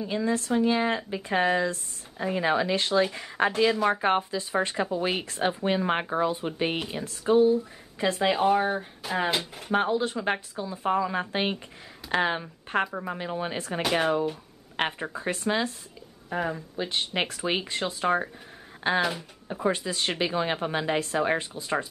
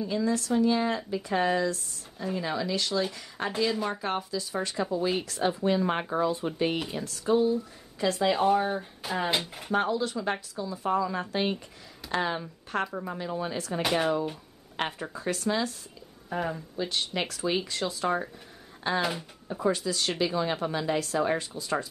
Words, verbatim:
in this one yet because, uh, you know, initially I did mark off this first couple weeks of when my girls would be in school because they are, um, my oldest went back to school in the fall, and I think um, Piper, my middle one, is going to go after Christmas, um, which next week she'll start. Um, of course, this should be going up on Monday, so our school starts